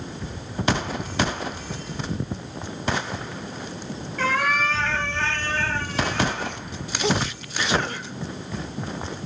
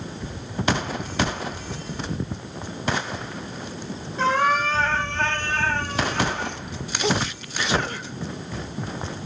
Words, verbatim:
(no speech)